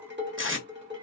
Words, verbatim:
(no speech)